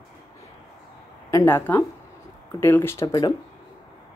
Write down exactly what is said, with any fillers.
ഉണ്ടാക്കാം. കുട്ടികൾക്ക് ഇഷ്ടപ്പെടും.